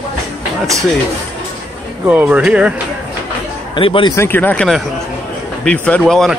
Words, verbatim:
Let's see. Go over here. Anybody think you're not going to be fed well on a